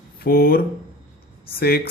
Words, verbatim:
four, six,